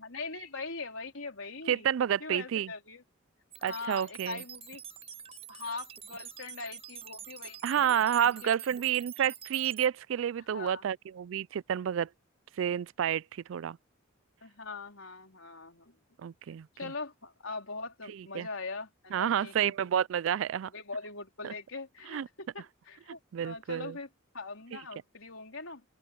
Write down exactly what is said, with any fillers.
नहीं नहीं, वही है वही है भाई। चेतन भगत क्यों पे ही ऐसे थी। कर रही हो? अच्छा हाँ, एक ओके। आई मूवी हाफ गर्लफ्रेंड आई थी, वो भी वही थी, हाँ हाफ उनके गर्लफ्रेंड भी, इनफैक्ट थ्री इडियट्स के लिए भी तो हुआ हाँ था कि वो भी चेतन भगत से इंस्पायर्ड थी थोड़ा। हाँ हाँ हाँ हाँ। Okay okay. चलो, आ, बहुत ठीक है। मजा आया है हाँ ना हाँ ये सही में बहुत मजा आया हाँ। भी बॉलीवुड को लेके। हाँ, चलो बिल्कुल। फिर हम ना ठीक है। फ्री होंगे ना